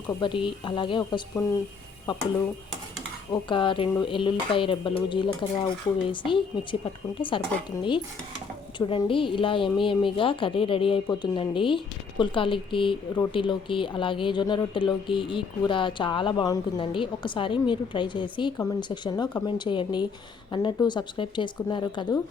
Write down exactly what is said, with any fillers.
కొబ్బరి, అలాగే ఒక స్పూన్ పప్పులు, ఒక రెండు ఎల్లుల్లిపాయ రెబ్బలు, జీలకర్ర, ఉప్పు వేసి మిక్సీ పట్టుకుంటే సరిపోతుంది. చూడండి, ఇలా ఎమ్మి ఎమ్మిగా కర్రీ రెడీ అయిపోతుందండి. పుల్కాలకి, రోటీలోకి, అలాగే జొన్న రొట్టెలోకి ఈ కూర చాలా బాగుంటుందండి. ఒకసారి మీరు ట్రై చేసి కామెంట్ సెక్షన్లో కామెంట్ చేయండి. అన్నట్టు సబ్స్క్రైబ్ చేసుకున్నారు కదా,